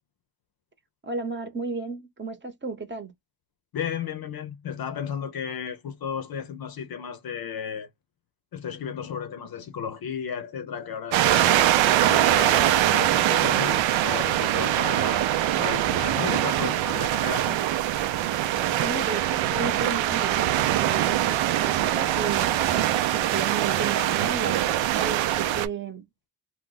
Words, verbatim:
Hola Marc, muy bien. ¿Cómo estás tú? ¿Qué tal? Bien, bien, bien, bien. Estaba pensando que justo estoy haciendo así temas de... Estoy escribiendo sobre temas de psicología, etcétera, que ahora estoy muy presente y digo, pues igual podría escribir un artículo sobre eso. Sí, de hecho te estaba preguntando porque como me comentabas que, que estás estudiando el tema de I A, ¿sabes de qué?